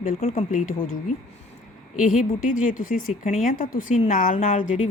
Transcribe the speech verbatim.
ਬਿਲਕੁਲ ਕੰਪਲੀਟ ਹੋ ਜੂਗੀ। ਇਹ ਬੂਟੀ ਜੇ ਤੁਸੀਂ ਸਿੱਖਣੀ ਹੈ ਤਾਂ ਤੁਸੀਂ ਨਾਲ ਨਾਲ ਜਿਹੜੀ